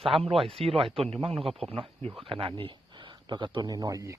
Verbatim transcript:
สามร้อยสี่ร้อยต้นอยู่มั่งนะครับผมเนาะอยู่ขนาดนี้แล้วก็ต้นน้อยๆอีก